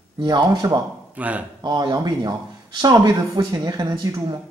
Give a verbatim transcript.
娘是吧？哎，啊，杨贝娘。上辈子父亲您还能记住吗？